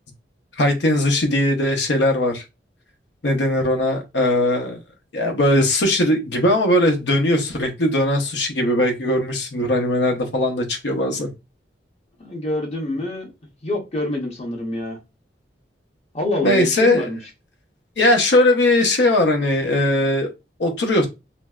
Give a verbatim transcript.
Kaiten sushi diye de şeyler var. Ne denir ona? Ee, ya böyle sushi gibi ama böyle dönüyor, sürekli dönen sushi gibi. Belki görmüşsündür, animelerde falan da çıkıyor bazen. Gördüm mü? Yok, görmedim sanırım ya. Allah Allah, öyle bir şey mi Neyse, varmış? ya şöyle bir şey var, hani e, oturuyor.